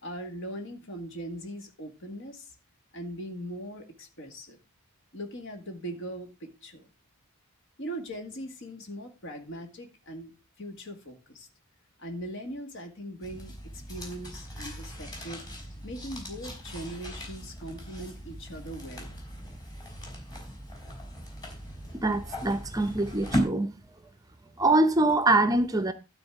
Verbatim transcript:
are learning from Gen Z's openness and being more expressive, looking at the bigger picture. You know, Gen Z seems more pragmatic and future focused, and millennials, I think, bring experience and perspective, making both generations complement each other well. That's that's completely true. Also, adding to that.